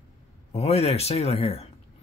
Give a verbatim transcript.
Ahoy there, sailor here.